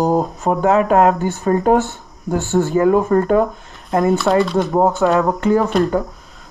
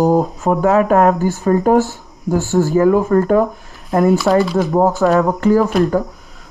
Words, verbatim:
So for that I have these filters. This is yellow filter, and inside this box I have a clear filter.